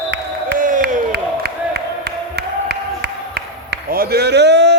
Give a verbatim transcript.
Hadi Eren!